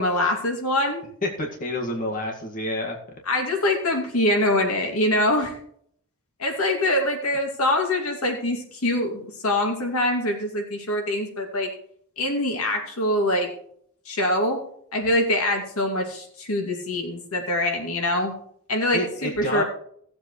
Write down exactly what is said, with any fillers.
molasses one. Potatoes and molasses, yeah. I just like the piano in it, you know? It's like the like the songs are just like these cute songs sometimes, or just like these short things, but like in the actual like show, I feel like they add so much to the scenes that they're in, you know? And they're like it, super it short.